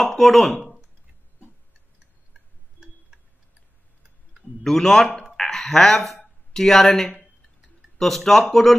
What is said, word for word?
codon do not have tRNA. तो stop codon